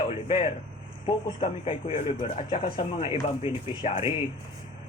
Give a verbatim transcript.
Oliver. Focus kami kay Kuya Oliver at saka sa mga ibang beneficiary.